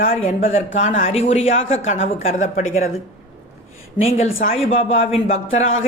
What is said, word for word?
என்பதற்கான அறிகுறியாக கனவு கருதப்படுகிறது. நீங்கள் சாய்பாபாவின் பக்தராக